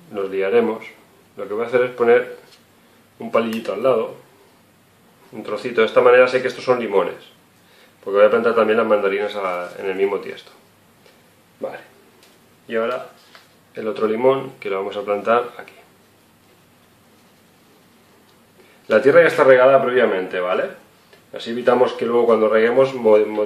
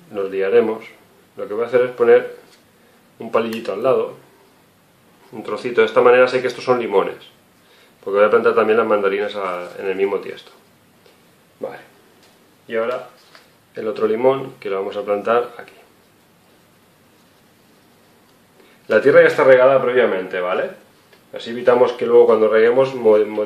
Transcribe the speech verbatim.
nos liaremos. Lo que voy a hacer es poner un palillito al lado, un trocito. De esta manera sé que estos son limones, porque voy a plantar también las mandarinas a, en el mismo tiesto. Vale. Y ahora el otro limón, que lo vamos a plantar aquí. La tierra ya está regada previamente, ¿vale? Así evitamos que luego cuando reguemos